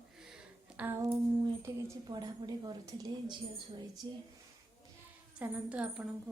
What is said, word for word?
आउ मुझे किसी पढ़ापढ़ी करुली झील शोची चलतु आपण को